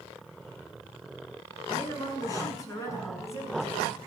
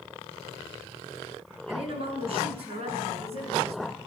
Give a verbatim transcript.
Later on, the ship surrendered.